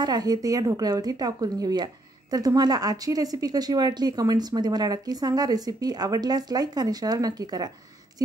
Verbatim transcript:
आहे ते या ढोकळ्यावरती टाकून घेऊया। तर तुम्हाला आजची रेसिपी कशी वाटली कमेंट्समध्ये मला नक्की सांगा। रेसिपी आवडल्यास लाईक आणि शेअर नक्की करा।